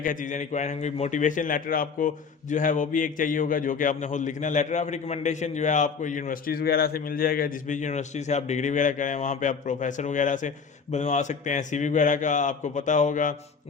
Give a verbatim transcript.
क्या चीज़ें रिक्वायर होंगी। मोटिवेशन लेटर आपको जो है वो भी एक चाहिए होगा, जो कि आपने खुद लिखना। लेटर ऑफ रिकमेंडेशन जो है आपको यूनिवर्सिटीज़ वगैरह से मिल जाएगा, जिस भी यूनिवर्सिटी से आप डिग्री वगैरह करें वहाँ पे आप प्रोफेसर वगैरह से बनवा सकते हैं। सीवी वगैरह का आपको पता होगा